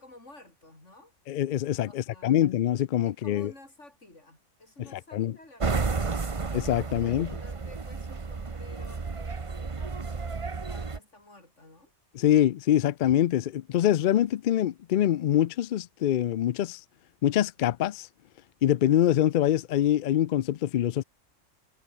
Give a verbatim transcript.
como muertos, ¿no? E e exac O sea, exactamente, ¿no? Así como es como que una sátira, es una sátira exactamente. a la realidad. Exactamente. Imagínate que eso ocurrió y su alma está muerta, ¿no? Sí, sí, exactamente. Se entonces, realmente tiene tiene muchos, este, muchas muchas capas, y dependiendo de hacia dónde te vayas, hay hay un concepto filosófico